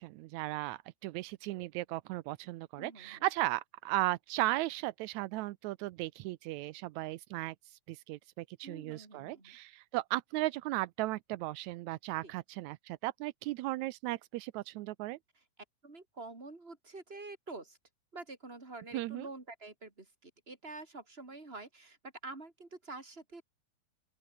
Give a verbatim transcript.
আছেন যারা একটু বেশি চিনি দিয়ে কখনো পছন্দ করে। হুম, হুম, হুম। আচ্ছা, আ চায়ের সাথে সাধারণত তো দেখি যে সবাই স্ন্যাকস, বিস্কিটস বা কিছু হুম, হুম, ইউজ হুম, করে। হুম, হুম। তো আপনারা যখন আড্ডা মারতে বসেন বা চা জি। খাচ্ছেন একসাথে, আপনারা কি ধরনের স্ন্যাকস বেশি পছন্দ করেন? একদমই কমন হচ্ছে যে টোস্ট বা যেকোনো ধরনের হুম, একটু হুম। নোনতা টাইপের বিস্কিট। এটা সবসময়ই হয়। বাট আমার কিন্তু চার সাথে